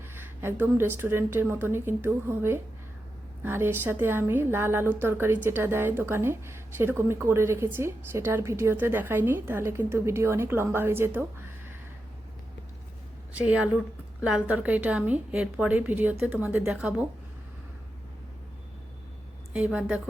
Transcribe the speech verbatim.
একদম রেস্টুরেন্টের মতনই কিন্তু হবে। আর এর সাথে আমি লাল আলুর তরকারি যেটা দেয় দোকানে সেরকমই করে রেখেছি, সেটার ভিডিওতে দেখাইনি, তাহলে কিন্তু ভিডিও অনেক লম্বা হয়ে যেত। সেই আলুর লাল তরকারিটা আমি এরপরে ভিডিওতে তোমাদের দেখাবো। এইবার দেখো